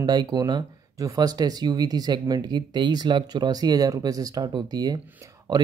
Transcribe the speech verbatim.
Hyundai कोना जो first SUV थी सेगमेंट की, तेईस लाख चौरासी हज़ार रुपये से स्टार्ट होती है और